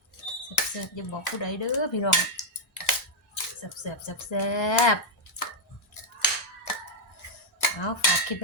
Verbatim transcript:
แซ่บๆอย่าบอกผู้ใดเด้อพี่น้องแซ่บๆแซ่บๆเอาฝากคลิป